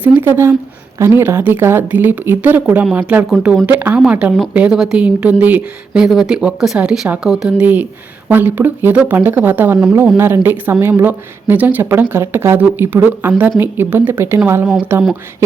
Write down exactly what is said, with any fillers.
తెలిసింది కదా అని రాధిక దిలీప్ ఇద్దరు కూడా మాట్లాడుకుంటూ ఉంటే ఆ మాటలను వేదవతి వింటుంది. వేదవతి ఒక్కసారి షాక్ అవుతుంది. వాళ్ళిప్పుడు ఏదో పండగ వాతావరణంలో ఉన్నారండి సమయంలో నిజం చెప్పడం కరెక్ట్ కాదు. ఇప్పుడు అందరినీ ఇబ్బంది పెట్టిన వాళ్ళం అవుతాము.